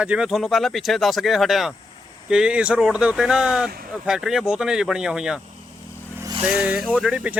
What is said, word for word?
ਜਿਵੇਂ ਤੁਹਾਨੂੰ ਪਹਿਲਾਂ ਪਿੱਛੇ ਦੱਸ ਕੇ ਹਟਿਆ ਕਿ ਇਸ ਰੋਡ ਦੇ ਉੱਤੇ ਨਾ ਫੈਕਟਰੀਆਂ ਬਹੁਤ ਨੇ ਜੀ ਬਣੀਆਂ ਹੋਈਆਂ, ਤੇ ਉਹ ਜਿਹੜੀ ਪਿੱਛੇ